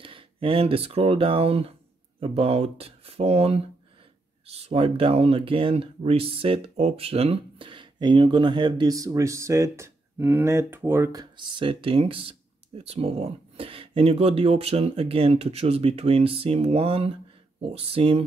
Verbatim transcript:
and scroll down about phone, swipe down again, reset option, and you're gonna have this reset network settings. Let's move on, and you got the option again to choose between SIM one or SIM